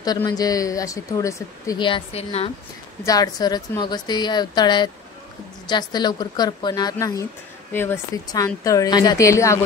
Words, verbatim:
तर म्हणजे असे थोडंसं हे असेल ना जाडसरच, मगच ते तळ्यात जास्त लवकर करपणार नाहीत, व्यवस्थित छान तळले आणि तेल